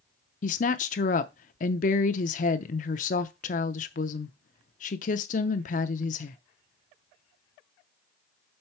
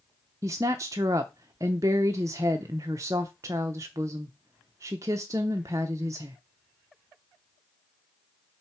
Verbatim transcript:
He snatched her up, and buried his head in her soft childish bosom. She kissed him and patted his hair.